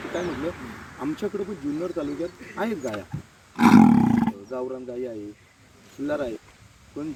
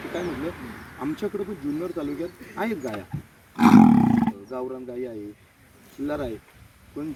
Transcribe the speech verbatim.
काय म्हटलं, आमच्याकडे पण जुन्नर तालुक्यात आहेत गाया, गावरान गाई आहे, चिल्लार आहे, पण